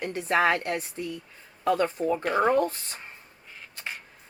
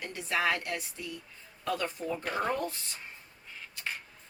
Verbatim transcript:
and design as the other four girls.